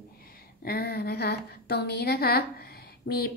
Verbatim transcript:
อ่านะคะตรงนี้นะคะมี